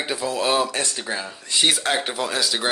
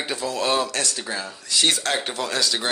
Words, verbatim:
active on um Instagram. She's active on Instagram.